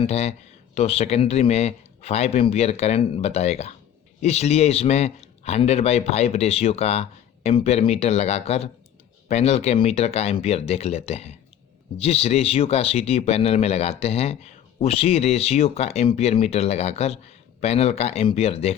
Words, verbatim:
है तो सेकेंडरी में फाइव एम्पियर करंट बताएगा। इसलिए इसमें हंड्रेड बाई फाइव रेशियो का एम्पियर मीटर लगाकर पैनल के मीटर का एम्पियर देख लेते हैं। जिस रेशियो का सीटी पैनल में लगाते हैं उसी रेशियो का एम्पियर मीटर लगाकर पैनल का एम्पियर देख